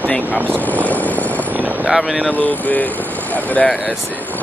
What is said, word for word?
think I'm just gonna be, you know, diving in a little bit. After that, that's it.